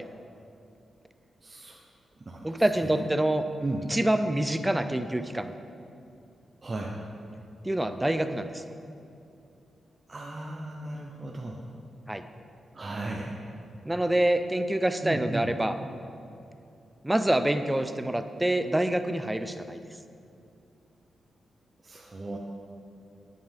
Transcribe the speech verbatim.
僕たちにとってのうん。一番身近な研究機関はい。っていうのは大学なんですよ。ああ、なるほど。はい。はい。なので、研究がしうんうたいのであれん。ばまずは勉強してもらって、大学に入るしかないです。そう